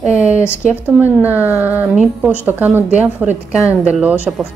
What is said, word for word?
Ε, σκέφτομαι να μήπως το κάνω διαφορετικά εντελώς από αυτό